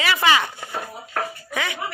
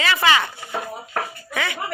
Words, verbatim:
นางฟ้าฮะ